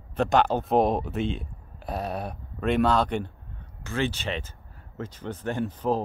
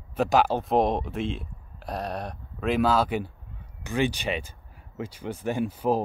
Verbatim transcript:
the battle for the uh, Remagen bridgehead, which was then formed